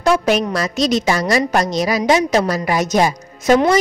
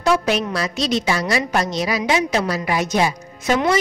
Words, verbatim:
topeng mati di tangan pangeran dan teman raja. Semua